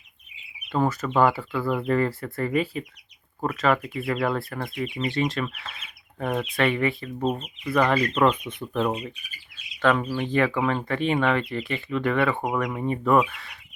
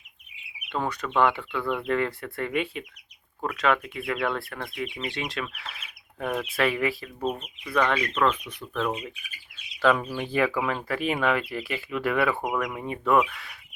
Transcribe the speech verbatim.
тому що багато хто з вас дивився цей вихід курчат, які з'являлися на світі. Між іншим, цей вихід був взагалі просто суперовий. Там є коментарі, навіть в яких люди вирахували мені до